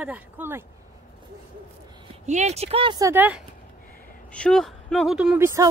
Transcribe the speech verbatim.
kadar kolay. Yel çıkarsa da şu nohudumu bir sav